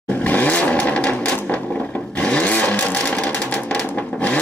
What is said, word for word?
(no speech)